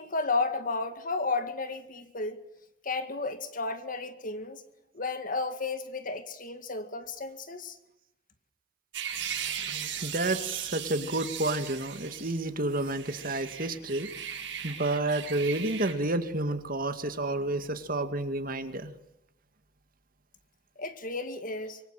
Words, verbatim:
think a lot about how ordinary people can do extraordinary things when uh, faced with extreme circumstances. That's such a good point, you know. It's easy to romanticize history, but reading the real human cost is always a sobering reminder. It really is.